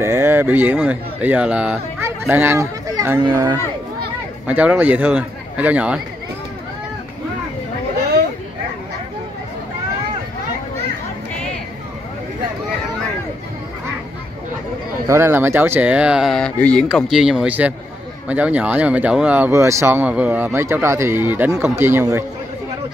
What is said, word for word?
để biểu diễn mọi người. Bây giờ là đang ăn ăn mấy cháu rất là dễ thương, mấy cháu nhỏ. Tối nay là mấy cháu sẽ biểu diễn cồng chiên cho mọi người xem. Mấy cháu nhỏ nhưng mà mấy cháu vừa son mà vừa mấy cháu ra thì đánh cồng chiên nha mọi người.